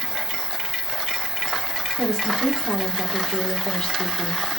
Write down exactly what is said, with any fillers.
There was complete silence after Julia finished speaking.